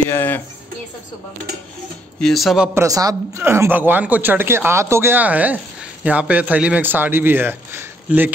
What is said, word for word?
है ये सब सुबह में, ये सब अब प्रसाद भगवान को चढ़ के आ तो गया है। यहाँ पे थैली में एक साड़ी भी है, लेकिन